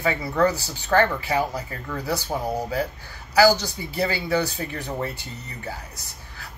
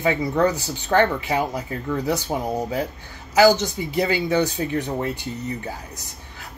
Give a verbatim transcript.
if I can grow the subscriber count like I grew this one a little bit, I'll just be giving those figures away to you guys.